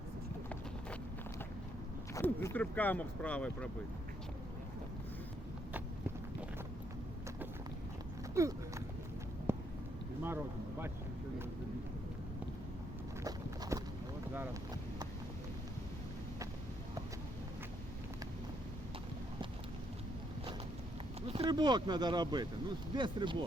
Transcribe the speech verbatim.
Зі стрибками справи пробити. Нема родини, бачиш, що не розуміє. От зараз. Ну стрибок треба робити, ну де стрибок?